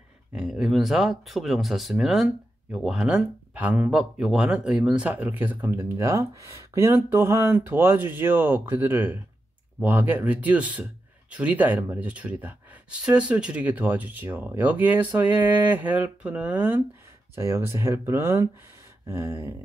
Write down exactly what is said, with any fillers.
예, 의문사 to 부정사 쓰면은 요거 하는 방법, 요거 하는 의문사 이렇게 해석하면 됩니다. 그녀는 또한 도와주지요. 그들을 뭐하게? reduce, 줄이다 이런 말이죠. 줄이다. 스트레스를 줄이게 도와주지요. 여기에서의 help는 자 여기서 help는 에,